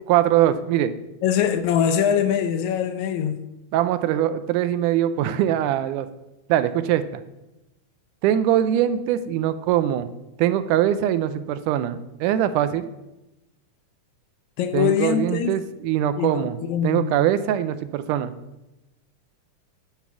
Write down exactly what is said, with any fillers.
cuatro dos. Mire, Ese, no, ese vale medio, ese vale medio. vamos tres, do- tres y medio por a dos. Dale, escucha esta. Tengo dientes y no como. Tengo cabeza y no soy persona. Esa es fácil. Tengo Tengo dientes dientes y no y no como. Tengo como. cabeza y no soy persona.